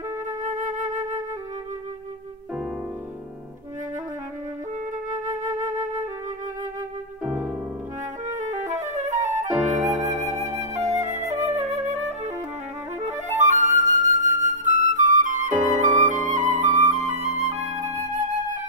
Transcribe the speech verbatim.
(no speech)